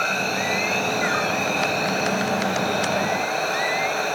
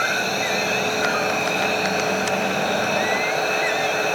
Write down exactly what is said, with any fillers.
(no speech)